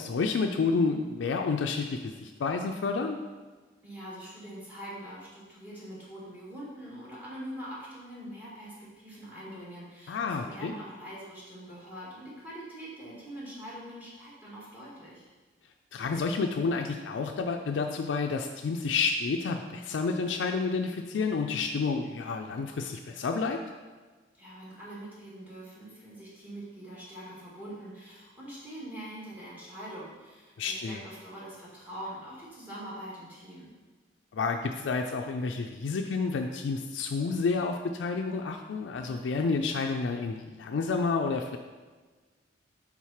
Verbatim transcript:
solche Methoden mehr unterschiedliche Sichtweisen fördern? Ja, also Studien zeigen, dass strukturierte Methoden wie Runden oder anonyme Abstimmungen mehr Perspektiven einbringen. Ah, So werden okay. auch leisere Stimmen gehört und die Qualität der Teamentscheidungen steigt dann oft deutlich. Tragen solche Methoden eigentlich auch dabei, äh, dazu bei, dass Teams sich später besser mit Entscheidungen identifizieren und die Stimmung ja langfristig besser bleibt? Ja, wenn alle mitreden dürfen, fühlen sich Teammitglieder stärker verbunden und stehen mehr hinter der Entscheidung. Das stärkt Verstehe. auf Dauer das Vertrauen und auch die Zusammenarbeit im Team. Aber gibt es da jetzt auch irgendwelche Risiken, wenn Teams zu sehr auf Beteiligung achten? Also werden die Entscheidungen dann irgendwie langsamer oder